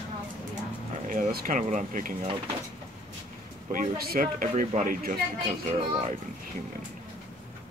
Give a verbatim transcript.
Yeah. Alright, yeah, that's kind of what I'm picking up. But you accept everybody just because they're alive and human.